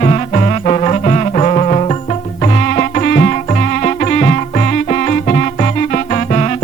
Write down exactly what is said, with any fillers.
(no speech)